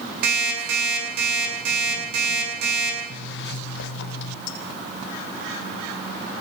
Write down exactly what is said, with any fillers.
(no speech)